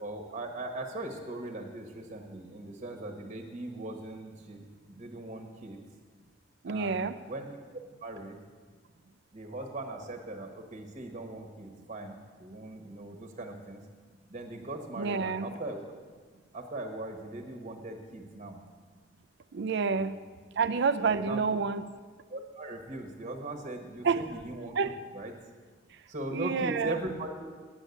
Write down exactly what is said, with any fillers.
Well, I, I, I saw a story like this recently in the sense that the lady wasn't, she didn't want kids. Yeah. And when he got married, the husband accepted that, okay, you say you don't want kids, fine, you won't, you know, those kind of things. Then they got married, and Yeah. after after a while, the lady wanted kids now. Yeah. And the husband did not Now, want. the husband refused. The husband said, you said you didn't want kids, right? So no kids, Yeah. everybody.